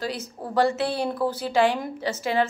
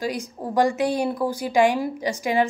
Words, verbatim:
तो इस उबलते ही इनको उसी टाइम स्ट्रेनर